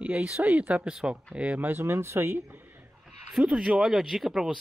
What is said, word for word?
E é isso aí, tá, pessoal? É mais ou menos isso aí. Filtro de óleo, a dica pra você.